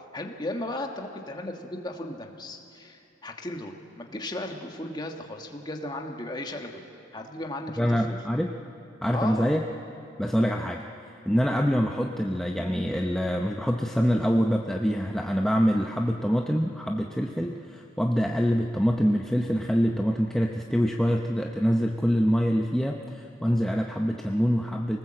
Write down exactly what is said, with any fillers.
حلو، يا إمّا بقى أنت ممكن تعمل لك في البيت بقى فول مدمس، حاجتين دول، ما تجيبش بقى الج فول الجاهز ده خالص، الفول الجاهز ده يا معلم بيبقى إيه شقلب قلب، هتجيب يا معلم فلفل أنا فلفل. عارف عارف انا آه، زيك. بس اقول لك على حاجه، ان انا قبل ما بحط ال... يعني ال... مش بحط السمنه الاول ببدا بيها، لا انا بعمل حبه طماطم وحبه فلفل، وابدا اقلب الطماطم بالفلفل، اخلي الطماطم كده تستوي شويه وتبدا تنزل كل الميه اللي فيها، وانزل عليها بحبه ليمون وحبه